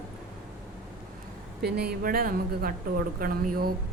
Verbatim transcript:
പിന്നെ ഇവിടെ നമുക്ക് കട്ട് കൊടുക്കണം. യോക്ക്